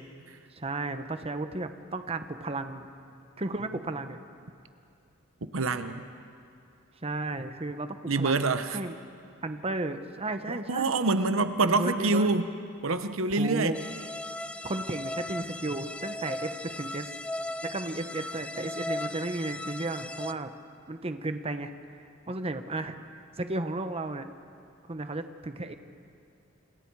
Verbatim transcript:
ใช่มันต้องใช้อาวุธที่แบบต้องการปลุกพลังคือคุณไม่ปลุกพลังเนี่ยปลุกพลังใช่คือเราต้องปลุกรีพลังเบิร์ดเหรอให้ฮันเตอร์ใช่ใช่อ๋อใช่อ๋อเหมือนมันแบบปลดล็อกสกิลรีเบิร์ดรีเบิร์ดปลดล็อกสกิลถูเรื่อยกคนเก่งเนี่ยก็จะมีสกิลตั้งแต่ F ไปถึง S แล้วก็มี เอส เอส ด้วยแต่ เอส เอส เนี่ยมันจะไม่มีในในเรื่องเพราะว่ามันเก่งเกินไปไงเพราะส่วนใหญ่แบบอ่ะสกิลของโลกเราเนี่ยคนไหนเขาจะถึงแค่ X